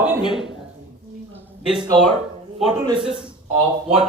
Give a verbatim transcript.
Him discovered photolysis of water.